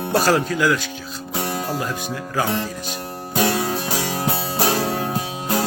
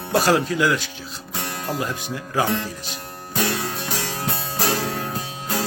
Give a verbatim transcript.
Bakalım ki neler çıkacak. Allah hepsine rahmet eylesin.